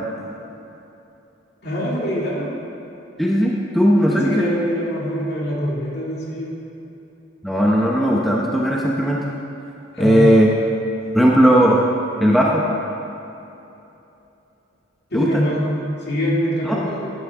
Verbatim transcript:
Sí, sí, sí. ¿Tú? No sé Sí, qué. también la, la corneta me sigue. No, no, no, no me gusta tanto tocar ese instrumento. Ah, Eh, por ejemplo, el bajo, ¿te sí, el gusta? bajo. Sí, es muy ¿No? entretenido.